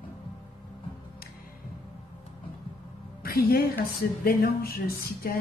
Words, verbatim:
Prière à ce bel ange si terne,